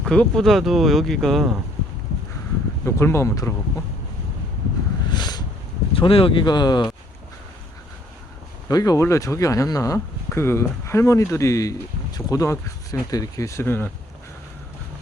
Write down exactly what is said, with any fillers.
그것보다도 여기가 요 골목 한번 들어보고, 전에 여기가 여기가 원래 저기 아니었나? 그 할머니들이 저 고등학생 때 이렇게 있으면